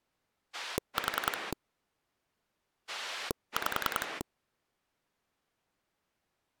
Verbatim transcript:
(no speech)